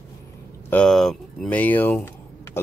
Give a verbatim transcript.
uh, male